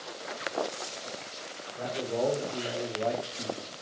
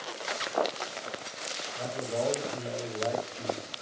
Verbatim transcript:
That was all that we would like to